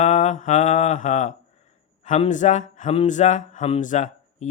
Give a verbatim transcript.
ha ha ha. Hamzah, hamzah, hamzah.